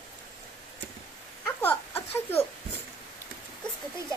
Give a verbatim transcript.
Aqua, attacco. Qu'est-ce que t'as dit?